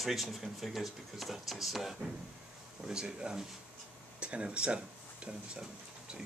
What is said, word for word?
Three significant figures because that is, uh, what is it, um, ten over seven. ten over seven.